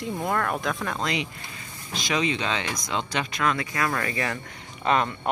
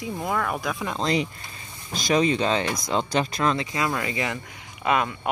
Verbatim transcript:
see more, I'll definitely show you guys. I'll def turn on the camera again. Um,